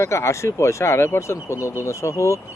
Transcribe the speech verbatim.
টাকা আশি পয়সা আড়াই পার্সেন্ট প্রণোদনা সহ